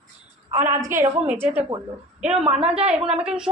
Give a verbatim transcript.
আর আজকে এরকম মেঝেতে করলো, এরকম মানা যায়? এখন আমাকে